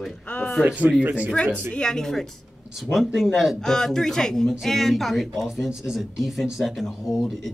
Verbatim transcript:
Uh, Fritz, who do you Fritz, think Fritz, is better? Yeah, I need you know, Fritz. It's one thing that definitely uh, complements a really great offense is a defense that can hold it